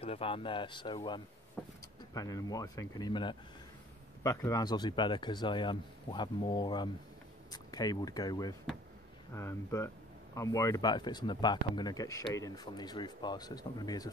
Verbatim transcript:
of the van there, so um, depending on what I think any minute. The back of the van's obviously better because I um, will have more um, cable to go with, um, but I'm worried about if it's on the back I'm going to get shading from these roof bars, so it's not going to be as